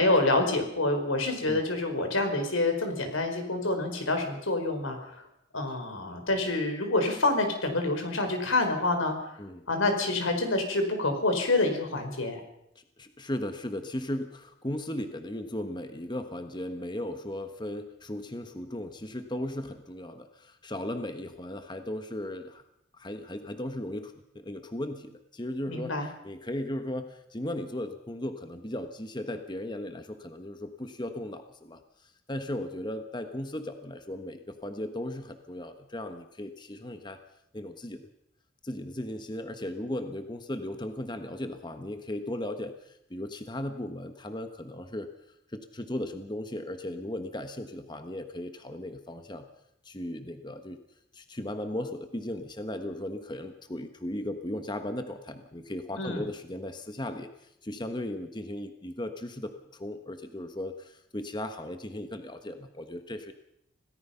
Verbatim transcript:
没有了解过，我是觉得就是我这样的一些这么简单一些工作能起到什么作用吗？呃，但是如果是放在整个流程上去看的话呢，嗯。啊，那其实还真的是不可或缺的一个环节。是是的是的，其实公司里边的运作每一个环节没有说分孰轻孰重，其实都是很重要的，少了每一环还都是还还还都是容易出那个出问题的。其实就是说，明白。你可以就是说，尽管你做的工作可能比较机械，在别人眼里来说可能就是说不需要动脑子嘛，但是我觉得在公司角度来说，每个环节都是很重要的，这样你可以提升一下那种自己的自己的自信心。而且如果你对公司的流程更加了解的话，你也可以多了解，比如其他的部门他们可能是是是做的什么东西，而且如果你感兴趣的话，你也可以朝着那个方向去那个就去去慢慢摸索的。毕竟你现在就是说你可能处于处于一个不用加班的状态嘛，你可以花更多的嗯。时间在私下里去相对应进行一一个知识的补充，而且就是说对其他行业进行一个了解嘛，我觉得这是